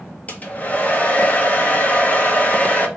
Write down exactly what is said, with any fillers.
(no speech)